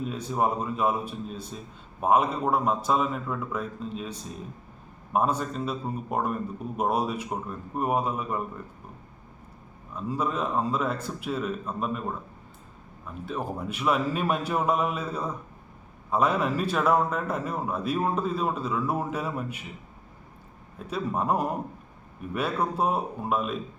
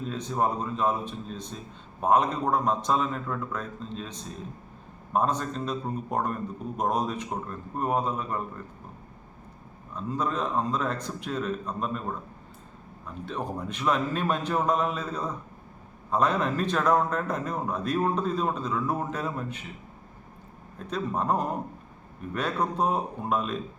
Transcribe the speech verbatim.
చేసి వాళ్ళ గురించి ఆలోచన చేసి వాళ్ళకి కూడా నచ్చాలనేటువంటి ప్రయత్నం చేసి మానసికంగా కృంగిపోవడం ఎందుకు, గొడవలు తెచ్చుకోవడం ఎందుకు, వివాదాల్లోకి వెళ్ళడం ఎందుకు? అందరు అందరూ యాక్సెప్ట్ చేయరు అందరినీ కూడా. అంటే ఒక మనిషిలో అన్నీ మంచిగా ఉండాలని లేదు కదా. అలాగని అన్నీ చెడ ఉంటాయంటే అన్నీ ఉండవు. అది ఉంటుంది ఇది ఉంటుంది, రెండు ఉంటేనే మనిషి. అయితే మనం వివేకంతో ఉండాలి.